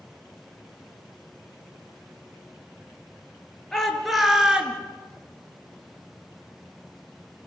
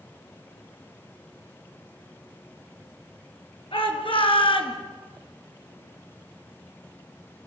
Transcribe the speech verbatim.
(no speech)